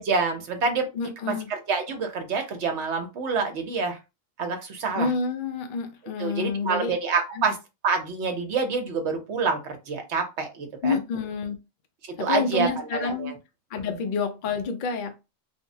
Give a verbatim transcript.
jam, sementara dia nik masih Mhm. kerja juga, kerjanya kerja malam pula, jadi ya agak susahlah. Mmm, Gitu, jadi di mhm, kalau jadi dari aku pas paginya di dia, dia juga baru pulang kerja, capek gitu kan. Mhm, Situ tapi aja untungnya sekarang pandangannya. ada video call juga ya.